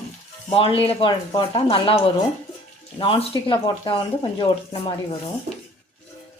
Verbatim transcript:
பாண்ட்லியில் போ போட்டால் நல்லா வரும். நான்ஸ்டிக்கில் போட்டால் வந்து கொஞ்சம் ஒட்டின மாதிரி வரும்.